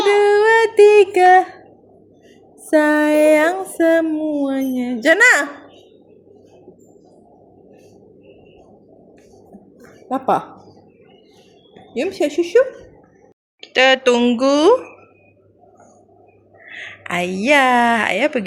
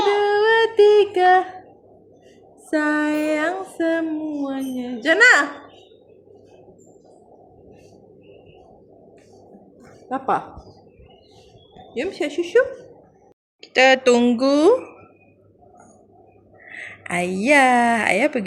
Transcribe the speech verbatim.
Dua tiga, sayang semuanya. Jana, apa? Jom saya susu. Kita tunggu ayah. Ayah pergi.